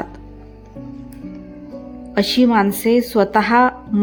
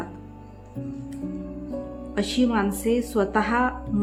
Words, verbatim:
अशी माणसे स्वतः